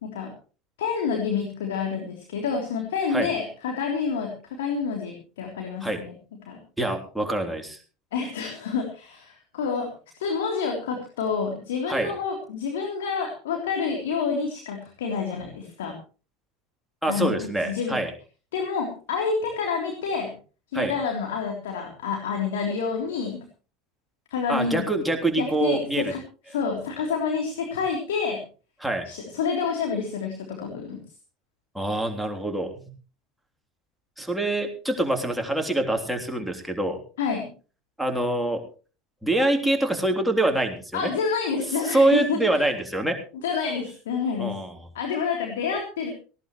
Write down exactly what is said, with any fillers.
なんか、ペンのギミックがあるんですけど、そのペンはい。で鏡も、鏡文字ってわかりまはい。すかね。なんか、いや、わからないです。えっと、この、普通文字を書くと、自分のはい。方自分が分かるようにしか書けないじゃないですか。あ、そうですあの、ね。じ自分はい。でも、相手から見て、ひはい。らがなのあだったら、あ、あになるように、あ、鏡逆逆にこう逆に、さか見える。そう、逆さまにして書いて、はい。しそれでおしゃべりする人とかもいます。ああ、なるほど。それ、ちょっとまあすいません、話が脱線するんですけど、はい。あの、出会い系とかそういうことではないんですよあ、じゃね。ないです。じゃないそういうではないんですよね。じゃないです。じゃないです。ああ。あ、でもなんか出会ってる